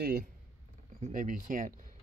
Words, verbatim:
See, maybe you can't